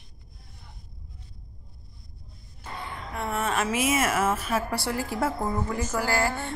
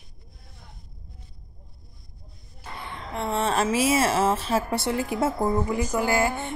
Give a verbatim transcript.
আমি শাক পাচলি কিবা কৰোঁ বুলি ক'লে